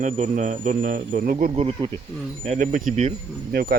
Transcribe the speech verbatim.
na doon na doon na doon na góorgóorlu tuuti. mais dem ba ci biir néew